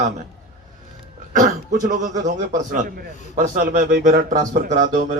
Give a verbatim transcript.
काम है। कुछ लोगों के होंगे पर्सनल पर्सनल में भाई मेरा ट्रांसफर करा दो, मेरे